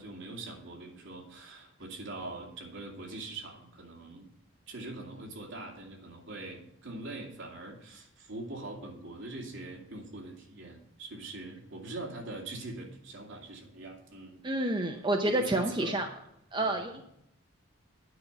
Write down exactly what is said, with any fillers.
就没有想过，比如说我去到整个的国际市场，可能确实可能会做大，但是可能会更累，反而服务不好本国的这些用户的体验，是不是？我不知道他的具体的想法是什么样。嗯，嗯，我觉得有参整体上，差吗？呃，